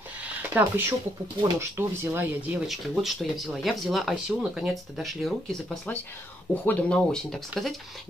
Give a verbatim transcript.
Так, еще по купону, что взяла я, девочки? Вот что я взяла. Я взяла осел, наконец-то дошли руки, запаслась уходом на осень, так сказать.